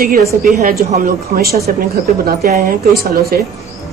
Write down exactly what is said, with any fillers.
की रेसिपी है जो हम लोग हमेशा से अपने घर पे बनाते आए हैं कई सालों से।